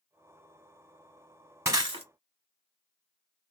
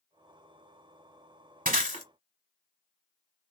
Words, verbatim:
(no speech)